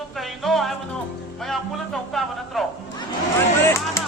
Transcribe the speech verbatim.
Kay no, ay mo no, may apulot na ugtama na tro.